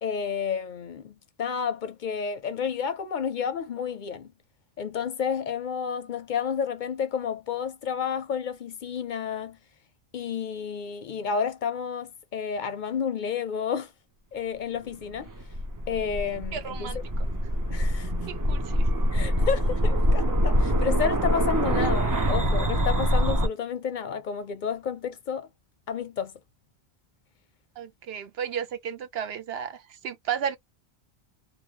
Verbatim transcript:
Eh, nada, porque en realidad como nos llevamos muy bien. Entonces hemos, nos quedamos de repente como post trabajo en la oficina y, y ahora estamos eh, armando un Lego eh, en la oficina. Qué Eh, entonces, romántico, qué cursi. me encanta. Pero o sea, no está pasando nada. Ojo, no está pasando absolutamente nada. Como que todo es contexto amistoso. Ok, pues yo sé que en tu cabeza sí pasan